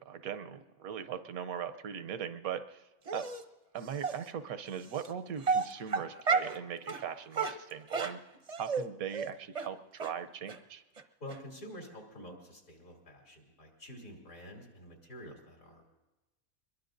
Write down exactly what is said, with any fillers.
Again, really love to know more about three D knitting, but uh, uh, my actual question is, what role do consumers play in making fashion more sustainable, and how can they actually help drive change? Well, consumers help promote sustainable fashion by choosing brands and materials that are